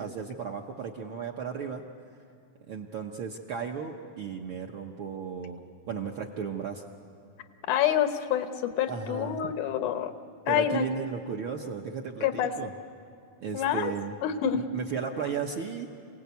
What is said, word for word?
se hace para abajo para que yo me vaya para arriba. Entonces caigo y me rompo, bueno, me fracturé un brazo. Ay, os fue súper Ajá. duro. Pero Ay, aquí no. viene lo curioso, déjate ¿Qué platico. pasó? Este, ¿Más? me fui a la playa así